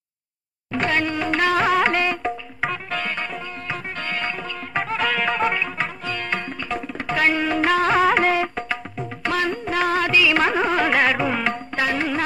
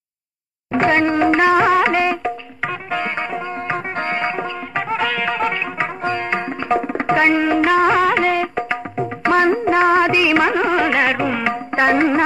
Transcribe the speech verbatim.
கண்ணாலே கண்ணாலே மன்னாதி மன்னரும் தன்னா